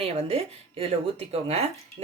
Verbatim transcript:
வந்து இதில் ஊற்றிக்கோங்க.